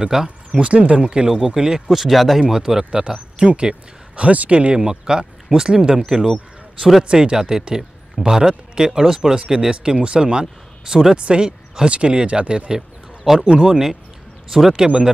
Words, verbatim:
का मुस्लिम धर्म के लोगों के लिए कुछ ज़्यादा ही महत्व रखता था, क्योंकि हज के लिए मक्का मुस्लिम धर्म के लोग सूरत से ही जाते थे। भारत के अड़ोस पड़ोस के देश के मुसलमान सूरत से ही हज के लिए जाते थे और उन्होंने सूरत के बंदर